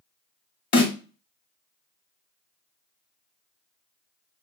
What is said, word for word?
(no speech)